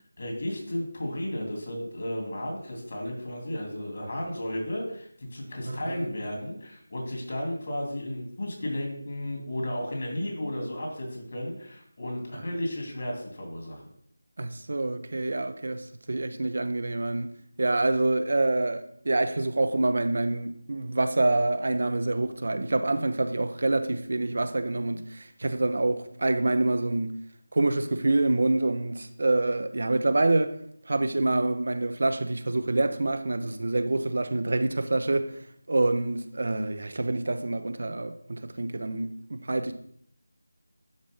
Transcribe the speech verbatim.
Äh, Gicht sind Purine, das sind äh, Marmorkristalle quasi, also äh, Harnsäure, die zu Kristallen werden und sich dann quasi in Fußgelenken oder auch in der Niere oder so absetzen können und höllische Schmerzen verursachen. Ach so, okay, ja, okay, das hört sich echt nicht angenehm an. Ja, also, äh, ja, ich versuche auch immer mein, mein Wassereinnahme sehr hoch zu halten. Ich glaube, anfangs hatte ich auch relativ wenig Wasser genommen und ich hatte dann auch allgemein immer so ein komisches Gefühl im Mund und äh, ja, mittlerweile habe ich immer meine Flasche, die ich versuche leer zu machen. Also es ist eine sehr große Flasche, eine drei Liter Flasche und äh, ja, ich glaube, wenn ich das immer runter, runter trinke, dann halte ich